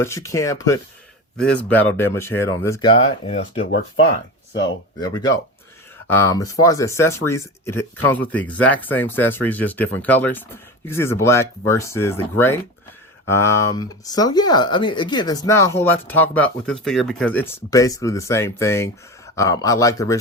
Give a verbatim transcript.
But you can put this battle damage head on this guy and it'll still work fine. So there we go. Um, as far as accessories, it, it comes with the exact same accessories, just different colors. You can see it's the black versus the gray. Um, so yeah, I mean, again, there's not a whole lot to talk about with this figure because it's basically the same thing. Um, I like the original